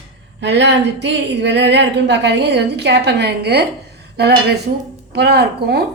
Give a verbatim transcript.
நல்லா வந்துட்டு இது வெள்ளை வெள்ளையாக இருக்குன்னு பார்க்காதீங்க. இது வந்து சேப்பங்கிழங்கு. நல்லா சூப்பராக இருக்கும்.